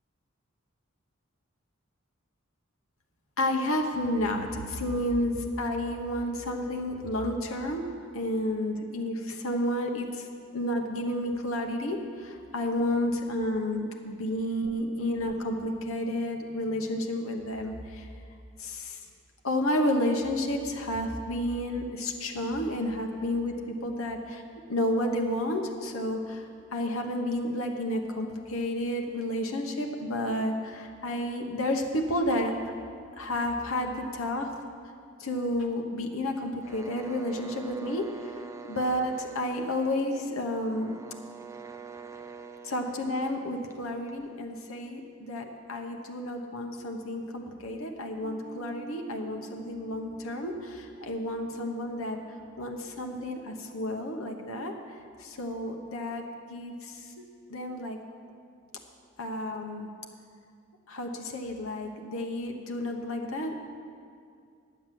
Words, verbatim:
I have not, since I want something long term, and if someone is not giving me clarity, I won't um, be in a complicated relationship with them. S- All my relationships have been strong and have been with people that know what they want. So I haven't been like in a complicated relationship, but I there's people that have had the tough to be in a complicated relationship with me, but I always um, talk to them with clarity and say that I do not want something complicated. I want clarity. I want something long term. I want someone that wants something as well, like that. So that gives them like um how to say it, like they do not like that.